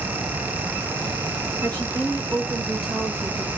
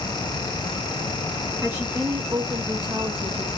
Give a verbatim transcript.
Had she any open brutality to